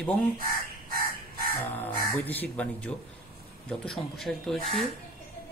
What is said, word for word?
এবং বৈদেশিক বাণিজ্য যত সম্প্রসারিত হয়েছে